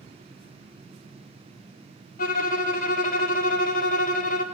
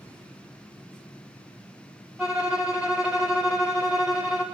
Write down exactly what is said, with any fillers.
(no speech)